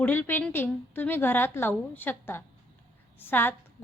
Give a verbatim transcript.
पुढील पेंटिंग तुम्ही घरात लावू शकता. सात